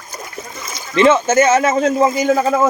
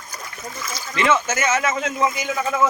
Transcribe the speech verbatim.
Bino, tadi anak ko sa duwang kilo na kanoon.